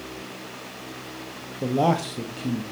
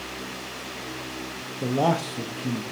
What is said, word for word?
the last key.